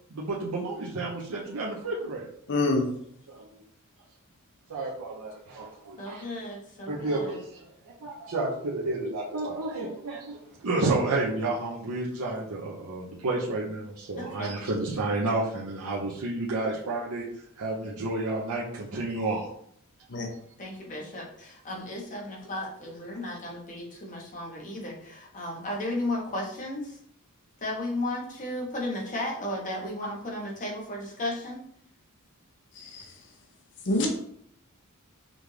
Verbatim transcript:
The, but the bologna sandwich that you got in the refrigerator. Mm. Sorry about that. Thank you. Charge to the head of that. So hey, y'all, we're inside the, uh, the place right now, so I am going to sign off, and I will see you guys Friday. Have enjoy your night. Continue on. Man. Thank you, Bishop. Um, it's seven o'clock, and we're not going to be too much longer either. Um, are there any more questions that we want to put in the chat or that we want to put on the table for discussion? Mm-hmm.